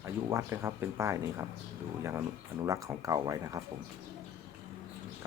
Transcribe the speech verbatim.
อายุวัดนะครับเป็นป้ายนี้ครับดูยังอนุรักษ์ของเก่าไว้นะครับผม